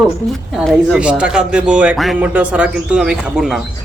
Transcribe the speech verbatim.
বিশ টাকা দেবো, এক নম্বরটা ছাড়া কিন্তু আমি খাবো না।